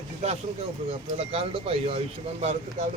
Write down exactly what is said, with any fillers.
तिथं असून काय उपयोग, आपल्याला कार्ड पाहिजे, आयुष्यमान भारत कार्ड